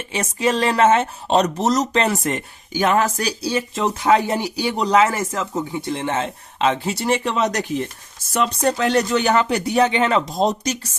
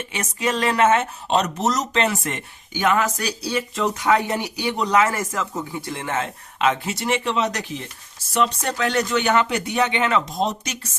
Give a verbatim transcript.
Scale लेना है और ब्लू पेन से यहाँ से एक चौथाई यानी एगो लाइन ऐसे आपको खींच लेना है। आ खींचने के बाद देखिए सबसे पहले जो यहाँ पे दिया गया है ना भौतिक